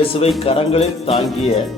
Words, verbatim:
இயேசுவை கரங்களில் தாங்கிய